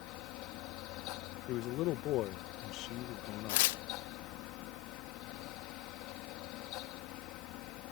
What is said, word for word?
He was a little boy and she was grown up.